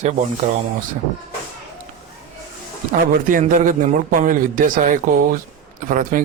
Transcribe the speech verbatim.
બંધ કરવામાં આવશે. આ ભરતી અંતર્ગત નિમણૂક પામેલ વિદ્યા સહાયકો પ્રાથમિક